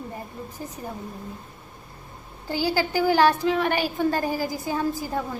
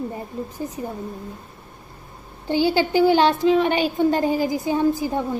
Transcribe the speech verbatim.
Back loop से सीधा बुन लेंगे। तो ये करते हुए लास्ट में हमारा एक फंदा रहेगा जिसे हम सीधा बुन